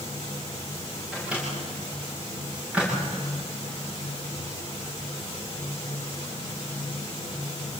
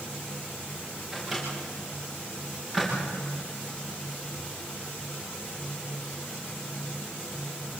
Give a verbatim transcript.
(no speech)